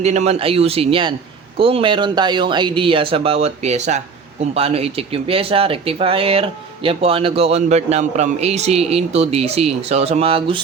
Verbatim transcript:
Hindi naman ayusin yan kung meron tayong idea sa bawat pyesa kung paano i-check yung pyesa, rectifier. Yan po ang nag-convert ng from A C into D C. So sa mga gusto